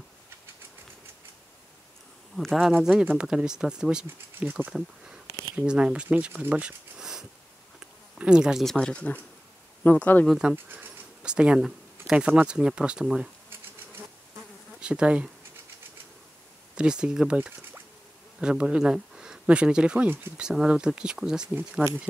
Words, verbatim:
Вот, а на дзене там пока двести двадцать восемь, или сколько там. Я не знаю, может меньше, может больше. Не каждый день смотрю туда. Но выкладывать буду там постоянно. Такая информация у меня просто море. Считай, триста гигабайтов. Даже более, да. Но еще на телефоне написал, надо вот эту птичку заснять. Ладно, все.